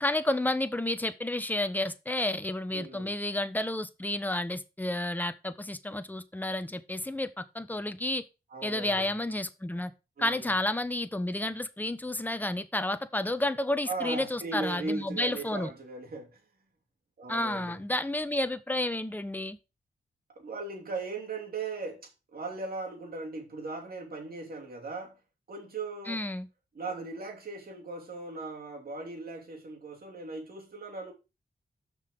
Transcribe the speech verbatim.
కానీ కొంతమంది ఇప్పుడు మీరు చెప్పిన విషయంకొస్తే, ఇప్పుడు మీరు హ్మ్. తొమ్మిది గంటలు స్క్రీను అంటే స్ ఆహ్, ల్యాప్‌టాపో, సిస్టమో చూస్తున్నారని చెప్పేసి మీరు పక్కన తొలగి ఏదో అవునండి. వ్యాయామం చేసుకుంటున్నారు. కానీ హ్మ్. చాలామంది ఈ తొమ్మిది గంటలు స్క్రీన్ చూసినా గాని తర్వాత పదో గంట గూడా ఈ ఆ! స్క్రీనే స్క్రీనే చూస్తారు. అది రీల్స్ మొబైల్ గాని, ఫోను. షార్ట్స్ గాని. ఆ! అవునండి. దాని మీద మీ అభిప్రాయం ఏంటండి? వాళ్ళింకా ఏంటంటే వాళ్ళెలా అనుకుంటారంటే ఇప్పుడు దాకా నేను పని జేశాను గదా! కొంచెం హ్మ్. నాకు రిలాక్సేషన్ కోసం, నా బాడీ రిలాక్సేషన్ కోసం నేనయి చూస్తున్నానను